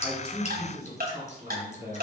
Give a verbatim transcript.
I choose pieces of chocolate uh,